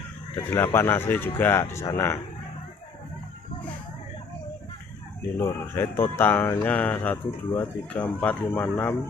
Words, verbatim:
Ada delapan asli juga di sana. Ini lur, saya totalnya satu dua tiga empat lima enam